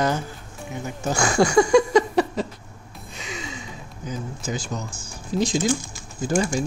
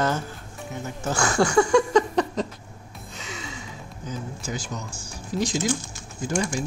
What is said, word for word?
Enak tuh. And cherish balls. Finish your deal? You don't have any?